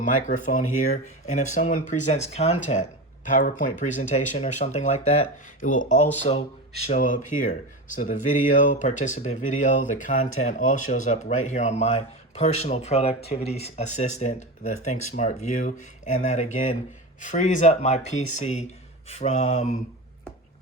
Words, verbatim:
microphone here, and if someone presents content, PowerPoint presentation or something like that, it will also show up here. So the video, participant video, the content all shows up right here on my personal productivity assistant, the ThinkSmart View, and that again frees up my P C from